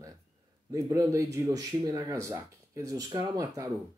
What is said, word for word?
né? Lembrando aí de Hiroshima e Nagasaki. Quer dizer, os caras mataram